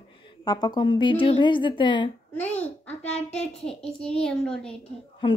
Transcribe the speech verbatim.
पापा को हम वीडियो भेज देते हैं। नहीं आप डांटे थे इसलिए हम रो रहे थे। हम